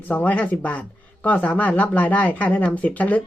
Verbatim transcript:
สองร้อยห้าสิบบาทก็สามารถรับรายได้ค่าแนะนำสิบชั้นลึก